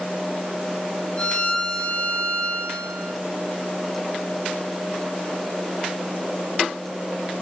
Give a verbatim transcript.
(no speech)